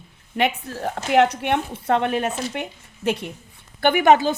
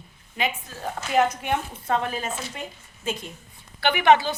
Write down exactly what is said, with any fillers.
Next पे आ चुके हैं हम उत्साह वाले लेसन पे। देखिए, कवि बादलों